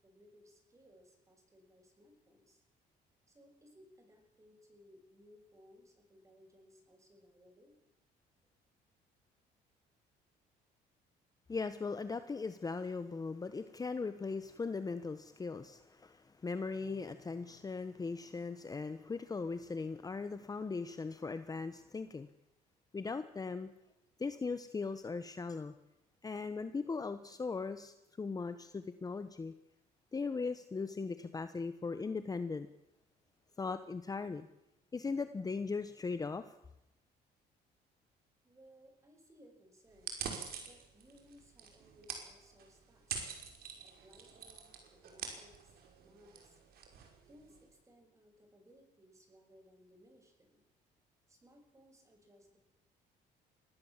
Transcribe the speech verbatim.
cognitive skills fostered by smartphones. So, is it adapting to new forms of intelligence also valuable? Yes, well, adapting is valuable, but it can replace fundamental skills. Memory, attention, patience, and critical reasoning are the foundation for advanced thinking. Without them, these new skills are shallow. And when people outsource too much to technology, they risk losing the capacity for independent thought entirely. Isn't that a dangerous trade off? Well, I see the concern, but humans have always outsourced tasks like writing, mathematics, maths. Tools extend our capabilities rather than diminish them. Smartphones are just